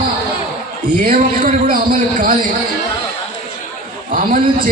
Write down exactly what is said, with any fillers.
ఏ ఒక్కరు కూడా అమలు కాలేదు. అమలు